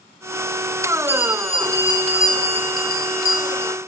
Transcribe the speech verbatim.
(no speech)